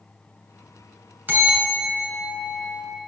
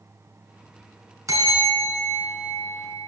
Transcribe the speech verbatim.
(no speech)